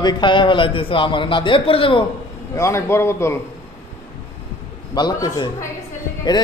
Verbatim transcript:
আমি খায়া ফেলাইতেছো আমার না দিয়ে পড়ে যাবো অনেক বড় বোতল ভালো লাগতেছে